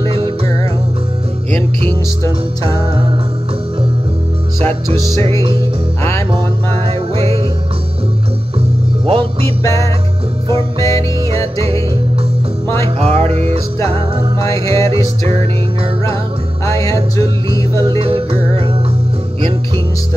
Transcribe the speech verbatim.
little girl in Kingston town. Sad to say, I'm on my way. Won't be back for many a day. My heart is down, my head is turning around. I had to leave a little girl in Kingston.